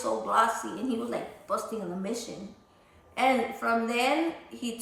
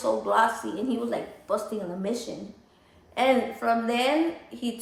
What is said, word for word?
so glossy, and he was like busting on a mission. And from then he